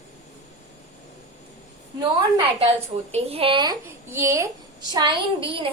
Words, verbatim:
non metals होते हैं, ये शाइन भी नहीं